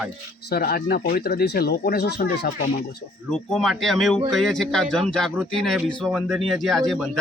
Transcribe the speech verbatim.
Sir, આજના પવિત્ર દિવસે લોકોને શું સંદેશ આપવા માંગો છો? લોકો માટે અમે એવું કહીએ છીએ કે આ જનજાગૃતિ ને વિશ્વ વંદનીય જે આજે બંધારણ